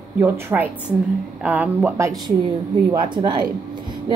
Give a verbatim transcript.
your traits and um, what makes you who you are today.